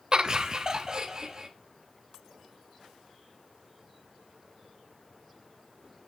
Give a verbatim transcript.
(no speech)